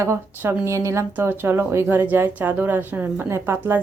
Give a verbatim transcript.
দেখো সব নিয়ে নিলাম। তো চলো ওই ঘরে যাই, চাদর আর মানে পাতলা